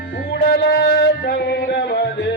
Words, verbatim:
ಕೂಡಲ ಸಂಗಮದೇ